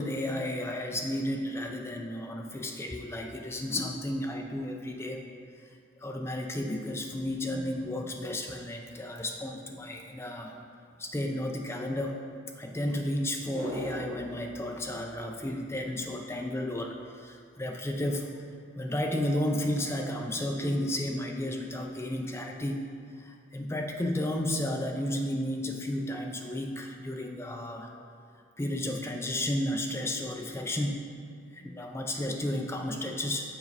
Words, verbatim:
A I as needed rather than on a fixed schedule. Like it isn't something I do every day automatically, because for me journaling works best when it uh, responds to my inner state, not the calendar. I tend to reach for A I when my thoughts are uh, feel tense or tangled or repetitive. When writing alone feels like I'm circling the same ideas without gaining clarity. In practical terms, uh, that usually means a few times a week during uh, periods of transition, uh, stress, or reflection, and uh, much less during calm stretches.